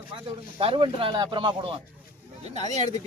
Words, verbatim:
கருவன்றால அப்புறமா போடுவோம். என்ன அதையும் எடுத்துட்டு